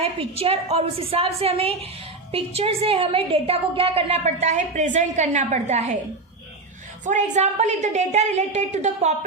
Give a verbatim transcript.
Picture और उस हिसाब से हमें पिक्चर से हमें डेटा को क्या करना पड़ता है, प्रेजेंट करना पड़ता है। For example, if the data related to the